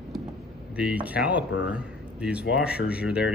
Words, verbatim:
The caliper, these washers are there